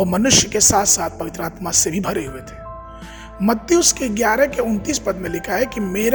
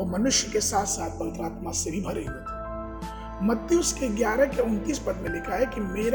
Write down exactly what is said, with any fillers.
वो मनुष्य के साथ साथ पवित्र आत्मा से भी भरे हुए थे। मत्ती उसके ग्यारह के उनतीस पद में लिखा है कि मेरा